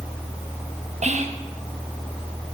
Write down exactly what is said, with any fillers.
And